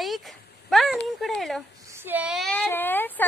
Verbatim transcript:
Like, bye, share, share.